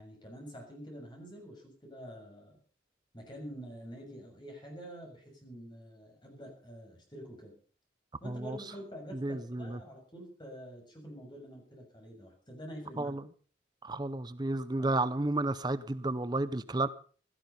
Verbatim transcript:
يعني كمان ساعتين كده انا هنزل واشوف كده مكان نادي او اي حاجه، بحيث ان ابدا اشترك وكده. وانت برضه خلاص، تحاول في اجازتك بإذن كده الله. على طول ت- تشوف الموضوع اللي انا قلت لك عليه ده، صدقني هيفرق معاك. خلاص. خلاص بإذن الله. على العموم أنا سعيد جدا والله بالكلام